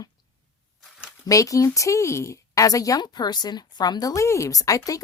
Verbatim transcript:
making tea as a young person from the leaves. I think